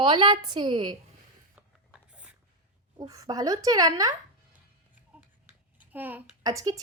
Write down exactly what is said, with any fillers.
ফল আছে। উফ, ভালো হচ্ছে রান্না? হ্যাঁ। আজকে